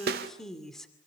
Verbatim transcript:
keys